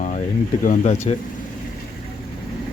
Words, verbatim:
எண்டுக்கு வந்தாச்சு.